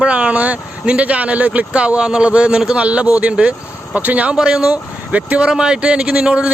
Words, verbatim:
എപ്പോഴാണ് നിൻ്റെ ചാനൽ ക്ലിക്കാവുക എന്നുള്ളത് നിനക്ക് നല്ല ബോധ്യമുണ്ട്. പക്ഷെ ഞാൻ പറയുന്നു, വ്യക്തിപരമായിട്ട് എനിക്ക് നിന്നോടൊരു